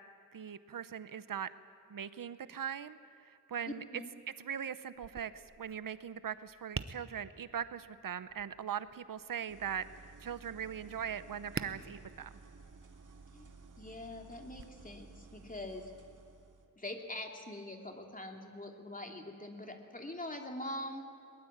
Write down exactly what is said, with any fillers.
the person is not making the time, when it's Mhm. it's really a simple fix. When you're making the breakfast for the children, eat breakfast with them, and a lot of people say that children really enjoy it when their parents eat with them. Yeah, that makes sense because they've asked me a couple of times, "What will I eat with them?" But, uh, for you know, as a mom